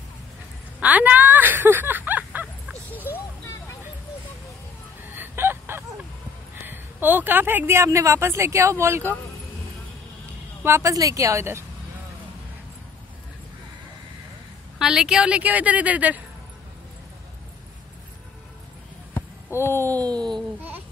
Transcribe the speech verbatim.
Anna! ओ कहाँ फेंक दिया आपने? वापस लेके आओ बॉल को, वापस लेके आओ इधर। हाँ लेके आओ, लेके आओ इधर इधर इधर। ओ